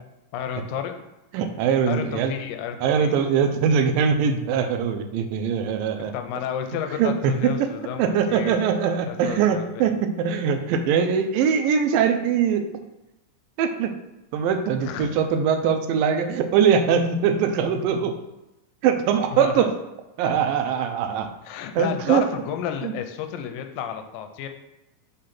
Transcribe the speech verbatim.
ايرون طارق. ايرون ايرون يا توفيق ايرون ايرون توفيق. طب يا اسطى ده جامد قوي. طب ما انا قلت لك كنت هتقول نفس النظام يعني ايه ايه مش عارف ايه. طب انت دكتور شاطر بقى بتعرف كل حاجه، قول لي يا حسن خلطه. طب حطه. لا انت تعرف الجمله اللي- الصوت اللي بيطلع على التقطيع